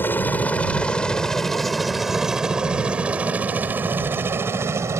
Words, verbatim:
(no speech)